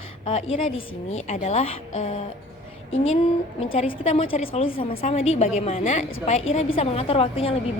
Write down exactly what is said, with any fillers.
uh, Ira di sini adalah uh, ingin mencari, kita mau cari solusi sama-sama di bagaimana supaya Ira bisa mengatur waktunya lebih baik.